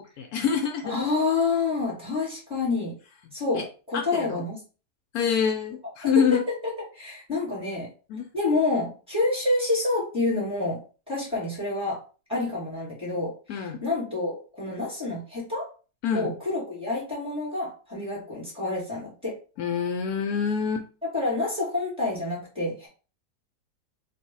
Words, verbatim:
くて。ああ、確かに。そう、え、合っ答えはなてるの？すへえ。なんかね、うん。でも、吸収しそうっていうのも、確かにそれはありかもなんだけど、うん。なんと、このナスのヘタをうん。黒く焼いたものが歯磨き粉に使われてたんだって。うーん。だからナス本体じゃなくて、